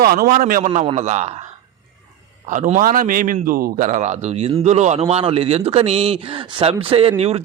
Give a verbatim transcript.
అనుమానం ఏమన్నా ఉన్నదా? అనుమానం ఏమిందు గనరాదు. ఇందులో అనుమానం లేదు. ఎందుకని? సంశయ నివృత్తి